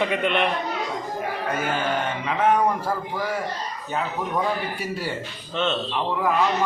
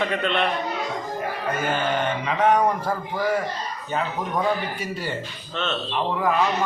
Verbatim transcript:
ಆಗತ್ತಲ್ಲ. ಅಯ್ಯ ನಡ ಒಂದು ಸ್ವಲ್ಪ ಎರಡು ಕುರಿ ಹೊಲ ಬಿತ್ತೀನಿ ರೀ. ಅವರು